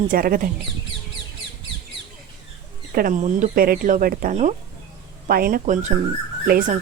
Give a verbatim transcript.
జరగదండి. ఇక్కడ ముందు పెరట్లో పెడతాను, పైన కొంచెం ప్లేస్